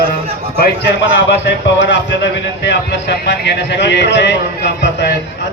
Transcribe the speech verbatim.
Vice chairman Abasaheb Pawar आपल्याला विनंती आपला सन्मान घेण्यासाठी यायचे काम पाहत आहेत.